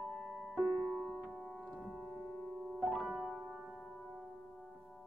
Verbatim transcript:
(no speech)